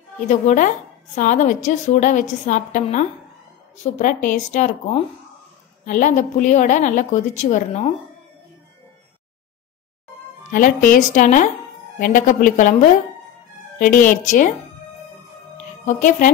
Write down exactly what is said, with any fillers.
இதை கூட சாதம் வச்சு சூடாக வச்சு சாப்பிட்டோம்னா சூப்பராக டேஸ்ட்டாக இருக்கும். நல்லா அந்த புளியோட நல்லா கொதிச்சு வரணும். நல்லா டேஸ்டான வெண்டைக்காய் புளிக்குழம்பு ரெடி ஆயிடுச்சு. Okay friends.